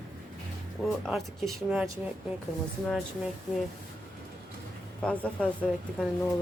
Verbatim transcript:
Bu artık yeşil mercimek mi, kırmızı mercimek mi? Fazla fazla ekledik, hani ne olur